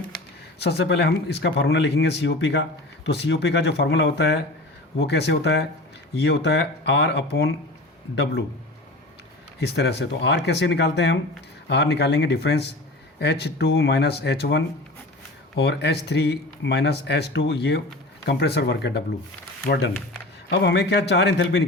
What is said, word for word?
सबसे पहले हम इसका फार्मूला लिखेंगे सी ओ पी का। तो सी ओ पी का जो फार्मूला होता है वो कैसे होता है, ये होता है आर अपॉन डब्लू, इस तरह से। तो आर कैसे निकालते हैं हम, आर निकालेंगे difference H two minus H one और H three minus H two, ये कंप्रेसर वर्क है डब्लू वर्डन। अब हमें क्या चार एंथैल्पी